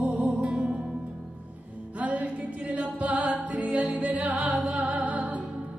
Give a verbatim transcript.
al que quiere la patria liberada.